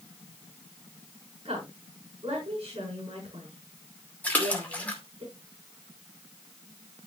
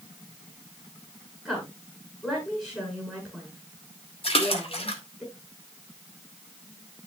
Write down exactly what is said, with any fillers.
Come, let me show you my plan. Yeah.